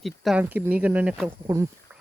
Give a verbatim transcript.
ติดตามคลิปนี้กันด้วยนะครับขอบคุณ